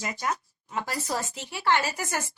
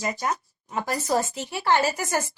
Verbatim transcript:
ज्याच्यात आपण स्वस्तिक हे काढतच असतो.